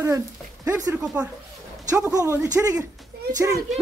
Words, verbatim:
Hepsini kopar. Çabuk olun, içeri gir. İçeri gir.